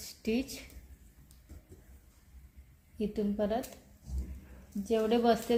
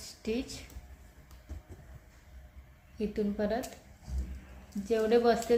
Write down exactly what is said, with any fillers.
stitch, इथून परत जेवढे बसते